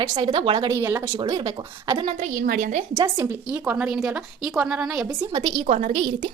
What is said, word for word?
Right side ಒಳಗಡೆ ಇವೆಲ್ಲ ಕಸಿಗಳು ಇರಬೇಕು. ಅದರ ನಂತರ ಏನು ಮಾಡಿ ಅಂದರೆ ಜಸ್ಟ್ ಸಿಂಪ್ಲಿ ಈ ಕಾರ್ನರ್ ಏನಿದೆ ಅಲ್ವಾ, ಈ ಕಾರ್ನರನ್ನು ಎಬ್ಬಿಸಿ ಮತ್ತು ಈ ಕಾರ್ನರ್ಗೆ ಈ ರೀತಿ